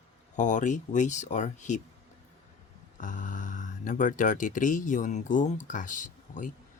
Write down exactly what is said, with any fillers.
hori, waist, or hip. Uh, number thirty-three, Yeonggung Cash. Okay?